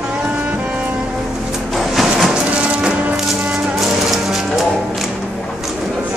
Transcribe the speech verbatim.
(no speech)